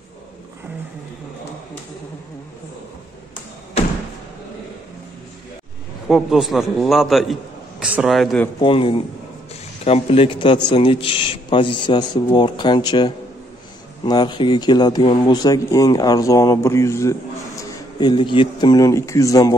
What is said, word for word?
Xo'p do'stlar, Lada X-Ride полный komplektatsiya nech pozitsiyasi bor, qancha narxiga keladigan bo'lsak, eng arzoni bir yuz ellik yetti million ikki yuz dan